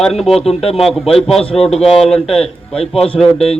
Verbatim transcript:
దారిని పోతుంటే మాకు బైపాస్ రోడ్డు కావాలంటే బైపాస్ రోడ్డు